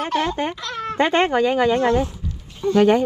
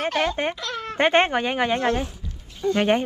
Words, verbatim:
té té té té té ngồi dậy ngồi dậy ngồi dậy ngồi dậy